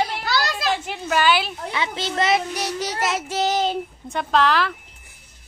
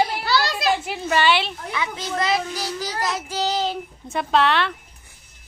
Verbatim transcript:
Happy birthday, Tita Jean, Brile. Happy birthday, Tita Jean. Isa pa?